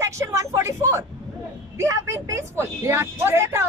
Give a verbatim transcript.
Section one forty-four. We have been peaceful. Yeah,